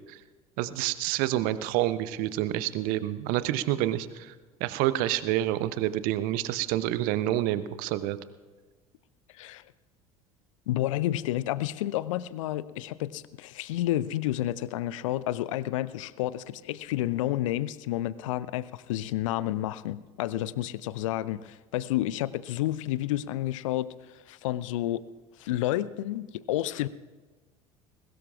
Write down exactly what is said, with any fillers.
Also, das das wäre so mein Traumgefühl so im echten Leben. Aber natürlich nur, wenn ich erfolgreich wäre unter der Bedingung, nicht, dass ich dann so irgendein No-Name-Boxer werde. Boah, da gebe ich direkt. Aber ich finde auch manchmal, ich habe jetzt viele Videos in der Zeit angeschaut, also allgemein zu Sport. Es gibt echt viele No-Names, die momentan einfach für sich einen Namen machen. Also das muss ich jetzt auch sagen. Weißt du, ich habe jetzt so viele Videos angeschaut von so Leuten, die aus dem